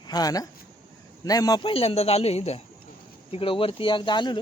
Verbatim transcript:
हा ना, नाही मग पहिल्यांदाच आलो इथं. तिकडं वरती एकदा आलो